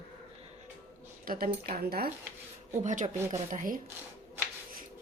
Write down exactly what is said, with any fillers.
तर आता मी कांदा उभा चॉपिंग करत आहे.